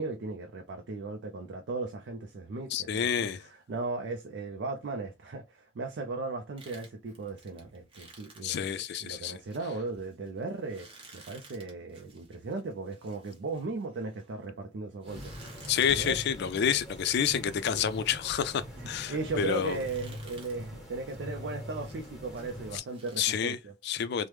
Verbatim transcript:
y tiene que repartir golpe contra todos los agentes Smith, que son, Sí, no, es el Batman, está, me hace acordar bastante a ese tipo de escena. Este, sí, sí, y, sí, sí, y lo sí, que sí. mencionaba, boludo, de- del B R, me parece impresionante porque es como que vos mismo tenés que estar repartiendo esos golpes, Sí, sí, ¿entendés? sí, lo que dice, lo que sí dicen que te cansa mucho. Sí, yo creo Pero que eh, tenés que tener buen estado físico para eso y bastante sí, resistencia. sí, porque